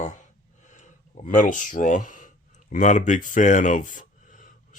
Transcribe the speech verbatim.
a metal straw. I'm not a big fan of